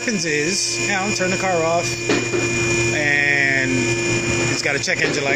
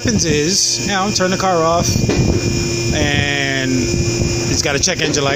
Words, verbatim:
happens is, you know, turn the car off, and it's got a check engine light.